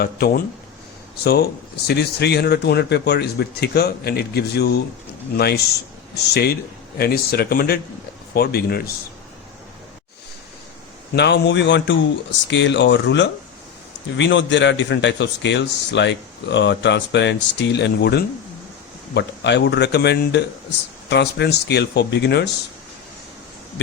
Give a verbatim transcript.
uh, tone. So series three hundred or two hundred paper is a bit thicker and it gives you nice shade and is recommended for beginners. Now moving on to scale or ruler. We know there are different types of scales like uh, transparent, steel and wooden, but I would recommend transparent scale for beginners